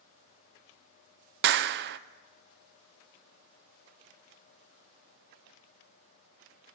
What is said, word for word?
(no speech)